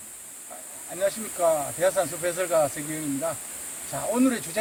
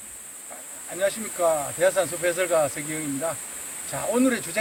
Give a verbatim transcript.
안녕하십니까. 대하산 숲 해설가 서기영입니다. 자, 오늘의 주제